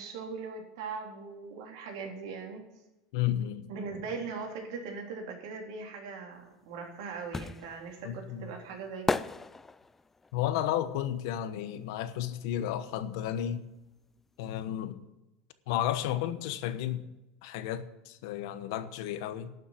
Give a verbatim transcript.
الشغل والتعب والحاجات دي يعني. امم. بالنسبة لي اللي هو فكرة ان انت تبقى كده دي حاجة مرفهة قوي. انت نفسك كنت تبقى في حاجة زي كده؟ هو انا لو كنت يعني معايا فلوس كتير او حد غني، أم، ما اعرفش، ما كنتش هجيب حاجات يعني لاكجري قوي.